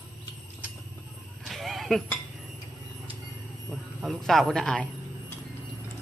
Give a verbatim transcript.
เอาลูกสาวคนน่ะอาย